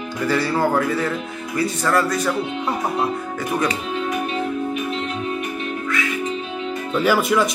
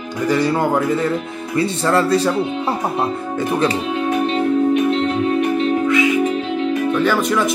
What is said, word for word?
Vedere di nuovo, a rivedere? Quindi sarà il déjà vu. Ah, ah, ah. E tu che vuoi? Togliamoci la